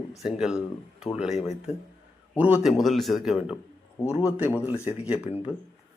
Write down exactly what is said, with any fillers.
செங்கல் தூள்களையும் வைத்து உருவத்தை முதலில் செதுக்க வேண்டும். உருவத்தை முதலில் செதுக்கிய பின்பு